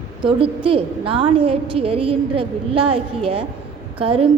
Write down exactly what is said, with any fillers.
தொடுத்து நான் ஏற்றி எறிகின்ற வில்லாகிய கரும்